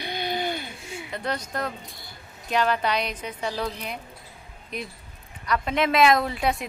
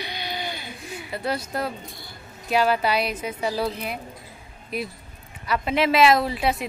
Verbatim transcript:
तो दोस्तों क्या बताएं, ऐसे ऐसा लोग हैं कि अपने में उल्टा सीधा